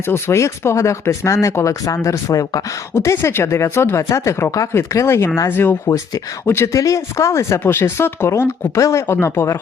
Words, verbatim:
У своїх спогадах письменник Олександр Сливка. У тисяча дев'ятсот двадцятих роках відкрили гімназію в Хусті. Учителі склалися по шістсот корун, купили одноповерхову